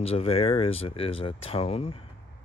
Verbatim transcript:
of air is, is a tone.